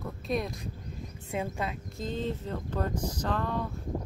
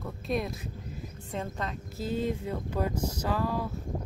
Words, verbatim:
coqueiro, sentar aqui, ver o pôr do sol.